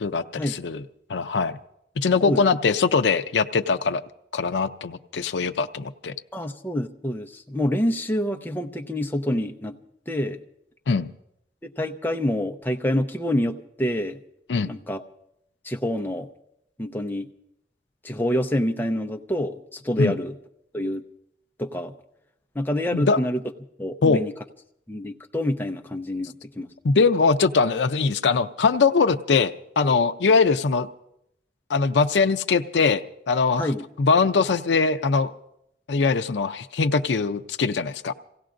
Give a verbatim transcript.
部があったりするから、はい。うちの高校なんて外でやってたから、からなと思って、そういえばと思って。あ、そうです、そうです。もう練習は基本的に外になって、うん。で、大会も大会の規模によって、うん。なんか地方の本当に地方予選みたいなのだと外でやうん。るというとか、中でやるってなだ、るとちょっと上にお書き込んでいくとみたいな感じになってきます。でも、ちょっとあの、いいですか、あの、ハンドボールって、あの、いわゆるその、あの、バツ屋につけて、あの、はい。バウンドさせて、あの、いわゆるその変化球つけるじゃないですか。